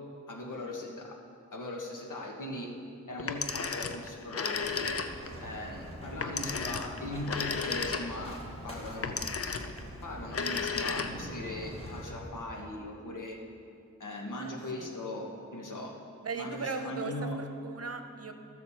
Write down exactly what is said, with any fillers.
avevo la loro età, avevo la stessa età e quindi era molto facile esplorare. Eh, parlando insomma, di un po' che insomma parlano, parlano insomma, posso dire, ce la fai, oppure eh, mangia questo, che ne so. Vedi, tu mangia però hai questo avuto questa panino. fortuna, io